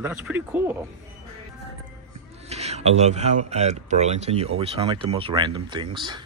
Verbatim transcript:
That's pretty cool. I love how at Burlington you always find like the most random things.